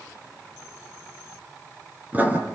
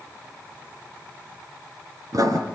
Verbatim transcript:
(no speech)